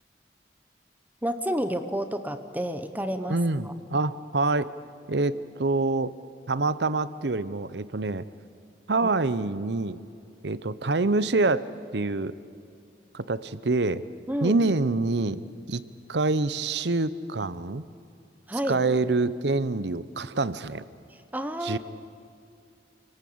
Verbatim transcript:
夏に旅行とかって行かれますか？うん。あ、はい。えーっと、たまたまっていうよりも、えーっとね、ハワイに、えーっと、タイムシェアっていう形で、うん。にねんにいっかいいっしゅうかんはい。使える権利を買ったんですね。あ